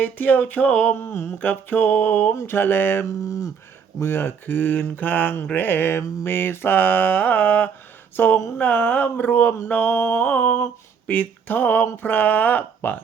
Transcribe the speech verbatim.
เที่ยวชมกับโฉมแฉลมเมื่อคืนข้างแรมเมษาส่งน้ำรวมน้องปิดทองพระป